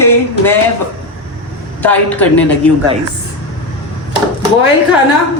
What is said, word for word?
मैं डाइट करने लगी हूँ गाइस। बॉयल खाना